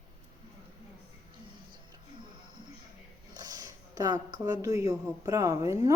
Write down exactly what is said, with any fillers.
Так, кладу його правильно.